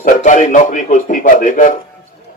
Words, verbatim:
सरकारी नौकरी को इस्तीफा देकर